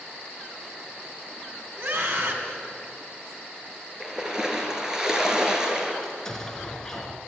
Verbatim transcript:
(no speech)